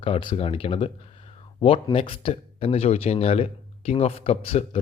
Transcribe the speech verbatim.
Cards കാണിക്കണത്. What next എന്ന് ചോദിച്ചു കഴിഞ്ഞാൽ കിങ് ഓഫ് കപ്സ്